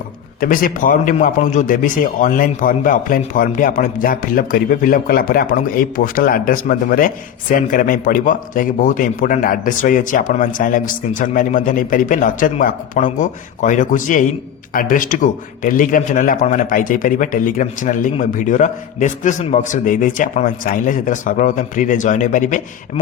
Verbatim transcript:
तेबे से form T आपको जो देवी से ऑनलाइन फॉर्म बा ऑफलाइन फॉर्म टी आप जहाँ फिलअप करेंगे फिलअप कलापर आपको यही पोस्टल एड्रेस मध्यम सेंड करने पड़ो जहाँकि बहुत इंपोर्टेंट एड्रेस रही है आप चाहिए स्क्रीनशॉट मारी नहीं पारे नचेत मुझे आपको कही रखुची यही एड्रेस टी को टेलीग्राम चैनल आपने पाइपर टेलीग्राम चैनल लिंक मैं वीडियो डिस्क्रिप्शन बॉक्स में देदेची आप चाहिए सर्वप्रथम फ्री रे जॉइन हो पारे।